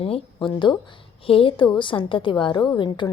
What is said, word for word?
ముందు హేతు సంతతి వారు వింటున్నారు.